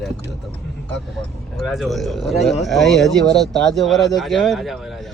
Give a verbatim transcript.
હજી વરસ તાજો વરસ કહેવાય.